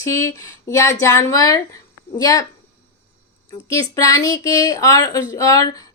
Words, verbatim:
पक्षी या जानवर या किस प्राणी के और और